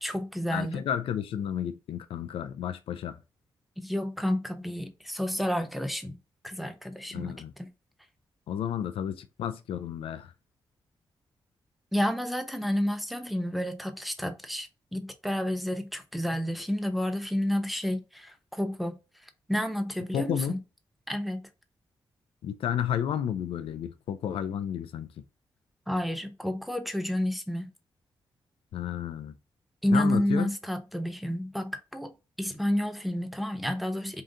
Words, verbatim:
Çok güzeldi. Erkek arkadaşınla mı gittin kanka baş başa? Yok kanka, bir sosyal arkadaşım, kız arkadaşımla Hı. gittim. O zaman da tadı çıkmaz ki oğlum be. Ya ama zaten animasyon filmi böyle tatlış tatlış. Gittik beraber izledik, çok güzeldi. Film de bu arada, filmin adı şey, Coco. Ne anlatıyor biliyor Koko mu? musun? Evet. Bir tane hayvan mı bu böyle? Bir koko hayvan gibi sanki. Hayır, Coco çocuğun ismi. Ha. Ne anlatıyor? İnanılmaz tatlı bir film. Bak, bu İspanyol filmi, tamam mı? Ya daha doğrusu